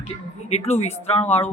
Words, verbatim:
એટલું વિસ્તરણવાળું